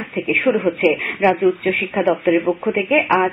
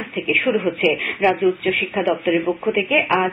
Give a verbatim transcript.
থেকে শুরু হচ্ছে। রাজ্য উচ্চ শিক্ষা দপ্তরের পক্ষ থেকে আজ